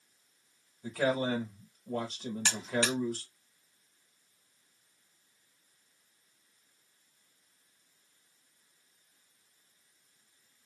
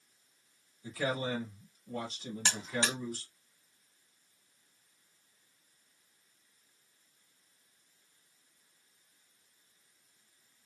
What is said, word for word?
The Catalan watched him until Caderousse